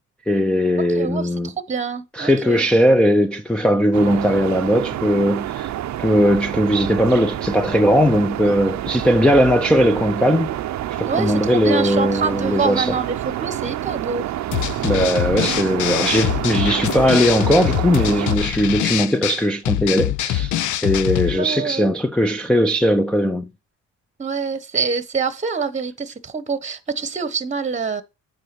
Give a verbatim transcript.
Ok, Et wow, c'est hum, trop bien. très Ok. peu cher et tu peux faire du volontariat là-bas. Tu peux, tu peux, tu peux visiter pas mal de trucs. C'est pas très grand. Donc, euh, si tu aimes bien la nature et les coins calmes, je te Ouais, c'est recommanderais trop bien. Je suis en train de les, les voir maintenant Açores. les photos, c'est hyper beau. Bah ouais, c'est, alors, j'y j'y suis pas allé encore du coup, mais je me suis documenté parce que je comptais y aller. Et je sais que c'est un Ouais. truc que je ferai aussi à l'occasion. Ouais, c'est c'est à faire, la vérité, c'est trop beau. Bah, tu sais, au final.